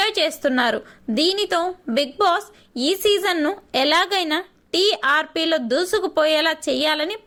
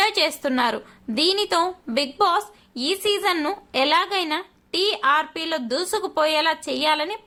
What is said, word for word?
చేస్తున్నారు. దీనితో big boss ఈ సీజన్ను ఎలాగైనా టీఆర్పీలో దూసుకుపోయేలా చేయాలని